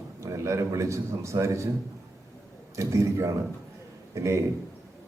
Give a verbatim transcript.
എല്ലാവരും വിളിച്ച് സംസാരിച്ച് എത്തിയിരിക്കുകയാണ്. ഇനി